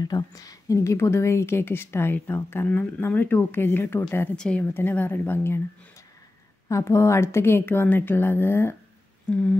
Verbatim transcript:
കേട്ടോ. എനിക്ക് പൊതുവേ ഈ കേക്ക് ഇഷ്ടമായി കേട്ടോ. കാരണം നമ്മൾ ടു കെ ജിയിൽ ടു ടയർ ചെയ്യുമ്പോൾ തന്നെ വേറൊരു ഭംഗിയാണ്. അപ്പോൾ അടുത്ത കേക്ക് വന്നിട്ടുള്ളത്